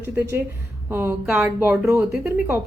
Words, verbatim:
त्याचे card border होते तर मी कॉपी